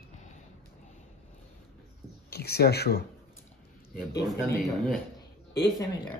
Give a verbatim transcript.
O que, que você achou? É bom também, não é? Esse é melhor.